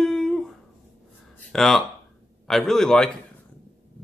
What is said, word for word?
Now, I really like